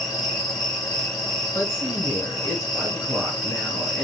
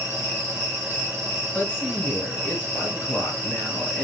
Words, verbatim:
Let's see here. It's five o'clock now,